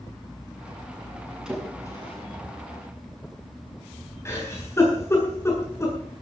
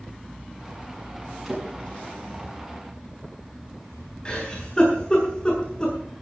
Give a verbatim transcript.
(no speech)